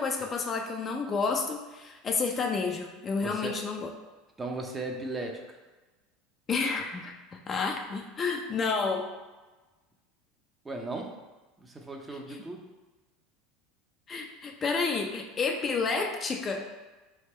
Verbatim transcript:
coisa que eu posso falar que eu não gosto é sertanejo. Eu você... realmente não gosto. Então você é epilética. Não. Ué, não? Você falou que você ouviu tudo. Peraí, epiléptica?